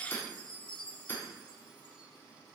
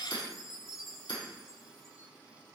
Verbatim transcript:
(no speech)